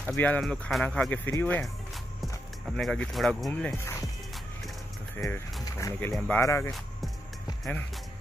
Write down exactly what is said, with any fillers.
अभी यार हम लोग खाना खा के फ्री हुए हैं, हमने कहा कि थोड़ा घूम लें, तो फिर घूमने के लिए हम बाहर आ गए, है ना।